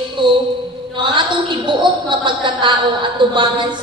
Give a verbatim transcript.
ito ng atong gibuot nga pagkatao at tubangan